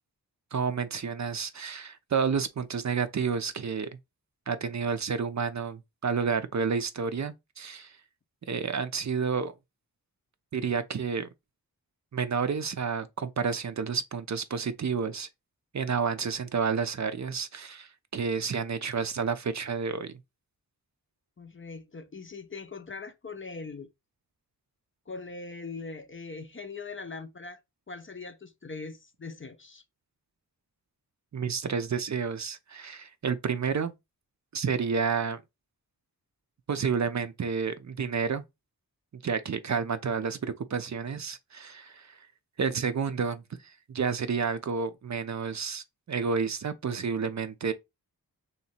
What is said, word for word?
Como mencionas, todos los puntos negativos que ha tenido el ser humano a lo largo de la historia eh, han sido, diría que, menores a comparación de los puntos positivos en avances en todas las áreas que se han hecho hasta la fecha de hoy. Correcto. Y si te encontraras con el, con el eh, genio de la lámpara, ¿cuáles serían tus tres deseos? Mis tres deseos. El primero sería posiblemente dinero, ya que calma todas las preocupaciones. El segundo ya sería algo menos egoísta, posiblemente